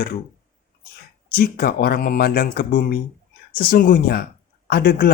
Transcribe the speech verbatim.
Jika orang memandang ke bumi, sesungguhnya ada gelap